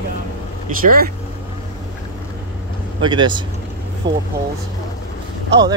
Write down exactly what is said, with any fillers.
You sure? Look at this. Four poles. Oh, there.